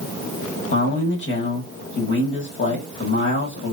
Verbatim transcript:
Following the channel, he winged his flight for miles over